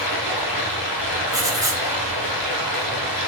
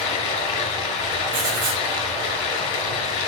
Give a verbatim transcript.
(no speech)